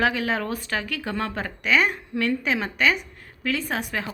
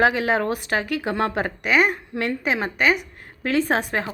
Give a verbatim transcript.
ಒಳಗೆಲ್ಲ ರೋಸ್ಟ್ ಆಗಿ ಘಮ ಬರುತ್ತೆ. ಮೆಂತೆ ಮತ್ತು ಬಿಳಿ ಸಾಸಿವೆ